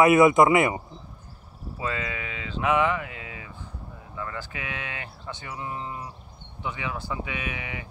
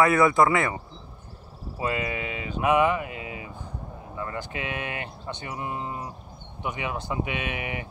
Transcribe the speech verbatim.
¿Ha ido el torneo? Pues nada, eh, la verdad es que ha sido un, dos días bastante